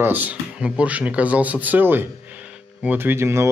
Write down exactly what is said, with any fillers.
Раз. Но поршень оказался целый. Вот видим на